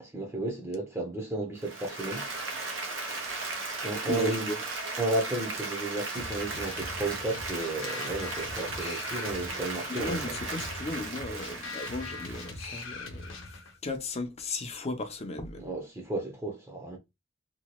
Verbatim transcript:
Ce qui m'a fait, ouais, c'est déjà de faire deux séances biceps par semaine. En, en, en, en rappel, il fait des exercices, on va en fait trois ou quatre, et euh, ouais, donc ça va faire aussi, on va le marquer. Ouais, je sais pas si tu vois, mais moi, euh, avant, j'allais à la salle euh, quatre, cinq, six fois par semaine même. Oh, six fois, c'est trop, ça sert à rien.